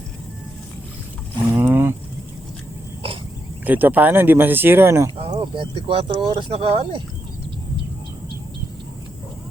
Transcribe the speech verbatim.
Hmm. Kahit paano, hindi masisira, no? Oo, twenty-four oras na ka, ano eh.